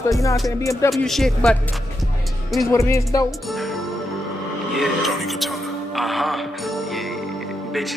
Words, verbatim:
So, you know what I'm saying? B M W shit, but it is what it is, though. Yeah. Uh-huh. Yeah. Bitches.